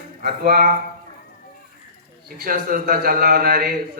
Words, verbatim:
अथवा शिक्षण संस्था चालवणारे